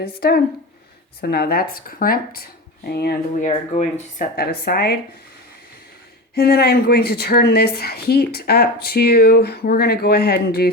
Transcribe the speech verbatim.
It's done. So now that's crimped, and we are going to set that aside. And then I'm going to turn this heat up to, we're going to go ahead and do